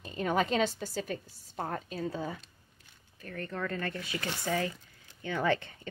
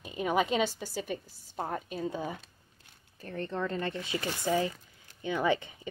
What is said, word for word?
you know, like in a specific spot in the fairy garden, I guess you could say. You know, like if